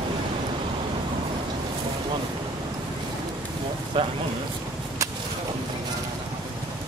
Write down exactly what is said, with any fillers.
Một, một dạng một nữa.